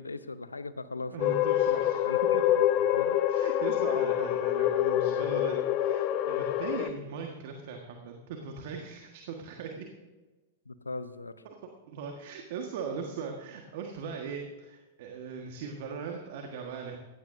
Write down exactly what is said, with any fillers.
اسود ولا حاجه فخلاص يسطا قد ايه ماينكرافت يا محمد؟ انت متخيل؟ مش متخيل بتهزر والله. يسطا لسه قلت بقى ايه، آه، نسيب فالورانت ارجع بقى لها.